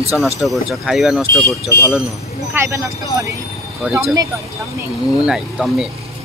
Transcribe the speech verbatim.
ଜିନିଷ ନଷ୍ଟ କରୁଛ, ଖାଇବା ନଷ୍ଟ କରୁଛ, ଭଲ ନୁହଁ। ମୁଁ ଖାଇବା ନଷ୍ଟ କରେନି, ତମେ କରିଛ। ମୁଁ ନାଇଁ, ତମେ